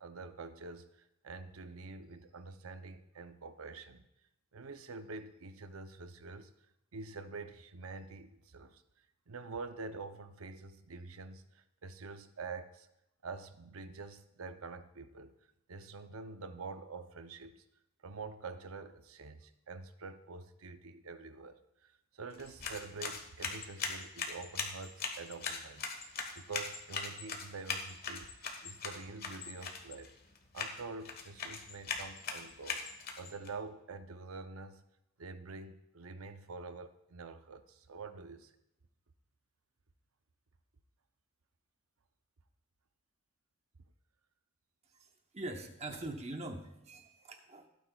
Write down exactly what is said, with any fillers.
other cultures, and to live with understanding and cooperation. When we celebrate each other's festivals, we celebrate humanity itself. In a world that often faces divisions, festivals act as bridges that connect people. They strengthen the bond of friendships, promote cultural exchange, and spread positivity everywhere. So let us celebrate every festival with open hearts and open minds, because unity in diversity is the real beauty of life. After all, festivals may come and go, but the love and togetherness they bring remain forever in our hearts. So what do you say? Yes, absolutely. You know,